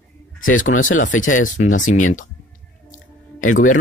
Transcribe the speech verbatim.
Se desconoce la fecha de su nacimiento. El gobierno